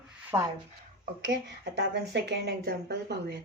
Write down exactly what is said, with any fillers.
Five. Okay, आता आपण second example पाहूयात.